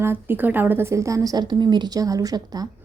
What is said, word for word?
तिखट आवडत असेल त्यानुसार तुम्ही मिरच्या घालू शकता.